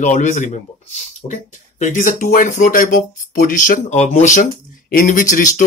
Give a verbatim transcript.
always remember. Okay, so it is a to and fro type of position or motion in which wrist